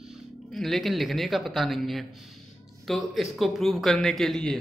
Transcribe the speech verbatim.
लेकिन लिखने का पता नहीं है। तो इसको प्रूव करने के लिए